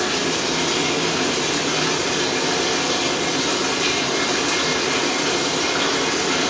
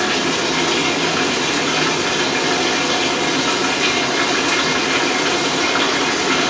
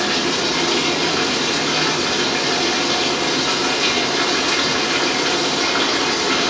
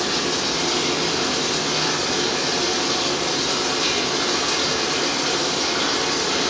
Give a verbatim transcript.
(no speech)